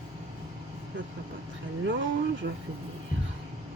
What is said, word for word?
Ça sera pas très long, je vais finir.